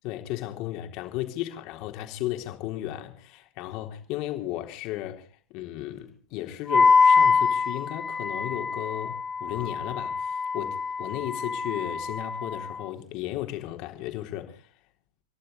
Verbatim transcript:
对，就像公园，整个机场，然后它修的像公园。然后因为我是，嗯，也是上次去，应该可能有个五六年了吧。我我那一次去新加坡的时候，也有这种感觉，就是